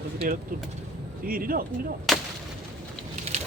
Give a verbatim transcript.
Sige, dito, dito.